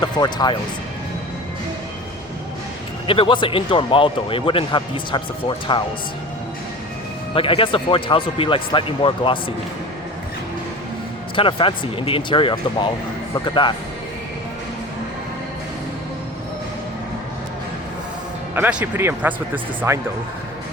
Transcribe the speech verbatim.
the four tiles. If it was an indoor mall though, it wouldn't have these types of floor tiles. Like, I guess the floor tiles would be like slightly more glossy. It's kind of fancy in the interior of the mall. Look at that. I'm actually pretty impressed with this design though.